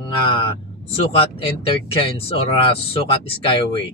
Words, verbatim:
uh, Sukat Interchange or uh, Sukat Skyway.